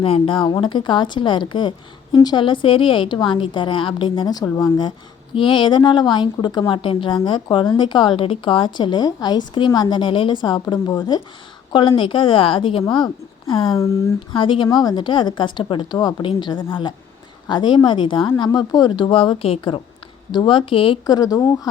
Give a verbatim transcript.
வேண்டாம், உனக்கு காய்ச்சலாக இருக்குது, இன்ஷால்லா சரி ஆகிட்டு வாங்கி தரேன் அப்படின்னு தானே சொல்லுவாங்க. ஏன் எதனால் வாங்கி கொடுக்க மாட்டேன்றாங்க? குழந்தைக்கு ஆல்ரெடி காய்ச்சல், ஐஸ்கிரீம் அந்த நிலையில் சாப்பிடும்போது குழந்தைக்கு அது அதிகமாக அதிகமாக வந்துட்டு அது கஷ்டப்படுத்தும் அப்படின்றதுனால. அதே மாதிரி தான் நம்ம இப்போ ஒரு துவாவை கேட்குறோம். துவா கேட்குறதும்